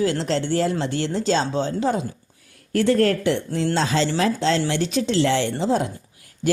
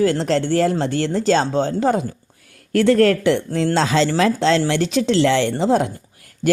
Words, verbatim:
എന്ന് കരുതിയാൽ മതിയെന്ന് ജാംബവാൻ പറഞ്ഞു. ഇത് കേട്ട് നിന്ന ഹനുമാൻ താൻ മരിച്ചിട്ടില്ല എന്ന് പറഞ്ഞു.